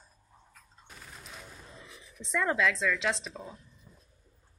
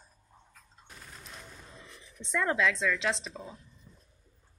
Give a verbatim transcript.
The saddlebags are adjustable.